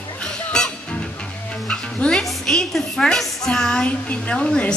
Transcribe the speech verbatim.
Well, this ain't the first time, you know this.